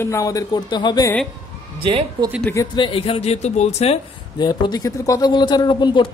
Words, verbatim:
জন্য আমাদের করতে হবে যে প্রতিটি ক্ষেত্রে এখানে যেহেতু বলছে যে প্রতি ক্ষেত্রে কতগুলো চারা রোপণ করতে